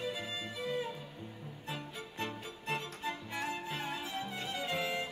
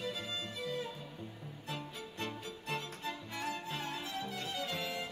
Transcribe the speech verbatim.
(no speech)